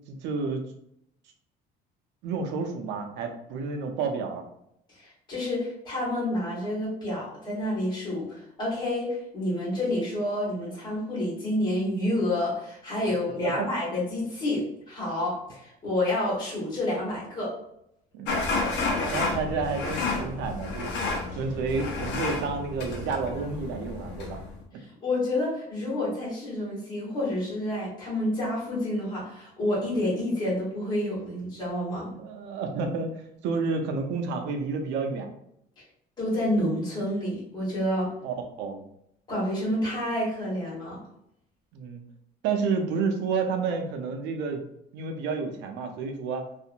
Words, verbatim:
就用手数吗？还不是那种报表？就是他们拿着个表在那里数，OK，你们这里说你们仓库里今年余额还有两百个机器，好，我要数这两百个。那这还挺精彩的，就是随随可以当那个廉价劳动力来用啊，对吧？我觉得如果在市中心或者是在他们家附近的话，我一点意见都不会有的，你知道吗？呃，就是可能工厂会离得比较远。都在农村里，我觉得哦哦，管培生们太可怜了。嗯，但是不是说他们可能这个因为比较有钱嘛，所以说